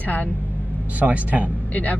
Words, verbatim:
ten. Size ten? In every